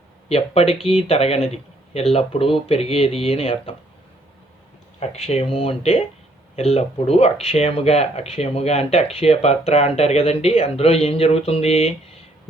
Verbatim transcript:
ఎప్పటికీ తరగనిది, ఎల్లప్పుడూ పెరిగేది అని అర్థం. అక్షయము అంటే ఎల్లప్పుడూ అక్షయముగా, అక్షయముగా అంటే అక్షయ పాత్ర అంటారు కదండి. అందులో ఏం జరుగుతుంది?